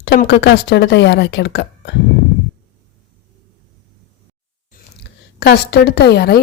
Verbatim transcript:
നമുക്ക് കസ്റ്റർഡ് തയ്യാറാക്കിയെടുക്കാം. കസ്റ്റർഡ് തയ്യാറായി.